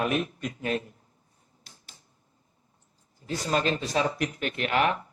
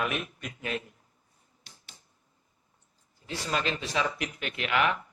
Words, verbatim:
kali bitnya ini. Jadi semakin besar bit V G A,